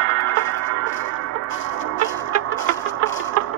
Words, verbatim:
(no speech)